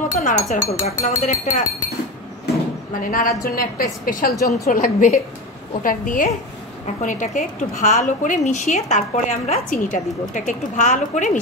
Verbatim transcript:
মতো নাড়াচাড়া করবো। এখন আমাদের একটা মানে নাড়ার জন্য একটা স্পেশাল যন্ত্র লাগবে, ওটার দিয়ে এখন এটাকে একটু ভালো করে মিশিয়ে তারপরে আমরা চিনিটা দিব। এটাকে একটু ভালো করে